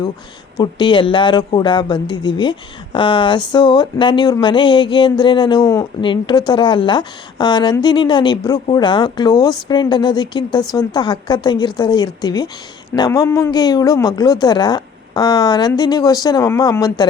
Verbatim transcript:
ಪುಟ್ಟಿ ಎಲ್ಲರೂ ಕೂಡ ಬಂದಿದ್ದೀವಿ. ಸೊ ನಾನು ಇವ್ರ ಮನೆ ಹೇಗೆ ಅಂದರೆ ನಾನು ನೆಂಟರು ಥರ ಅಲ್ಲ, ನಂದಿನಿ ನಾನಿಬ್ಬರು ಕೂಡ ಕ್ಲೋಸ್ ಫ್ರೆಂಡ್ ಅನ್ನೋದಕ್ಕಿಂತ ಸ್ವಂತ ಅಕ್ಕ ತಂಗಿರ ಥರ ಇರ್ತೀವಿ. ನಮ್ಮಮ್ಮಂಗೆ ಇವಳು ಮಗಳು ಥರ, ನಂದಿನಿಗೂ ಅಷ್ಟೇ ನಮ್ಮಮ್ಮ ಅಮ್ಮನ ಥರ.